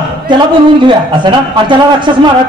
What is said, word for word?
त्याला बोलवून घेऊया असं ना, आणि त्याला राक्षस मारा